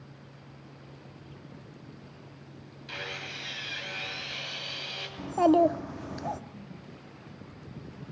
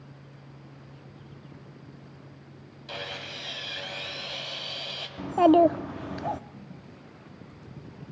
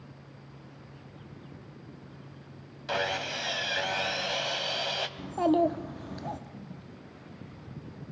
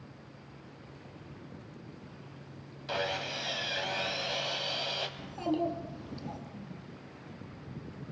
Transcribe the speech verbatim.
Aduh.